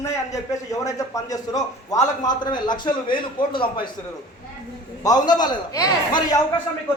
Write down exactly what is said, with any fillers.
అని చెప్పేసి ఎవరైతే పనిచేస్తారో వాళ్ళకి మాత్రమే లక్షలు వేలు కోట్లు సంపాదిస్తున్నారు. బాగుందా బాలేదా? మరి ఈ అవకాశం మీకు